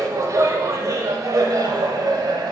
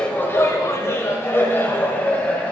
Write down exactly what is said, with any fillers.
(no speech)